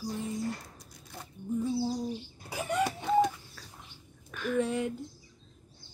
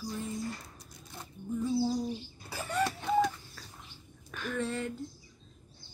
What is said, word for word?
green, blue, come on, red.